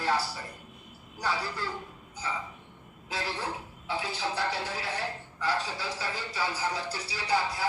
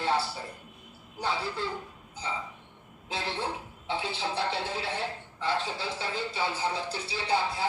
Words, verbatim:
प्रयास करें, नाभि को हाँ वेरी गुड अपनी क्षमता के अंदर ही रहे। आठ के दंत करने क्रमधारमत तृतीय का अभ्यास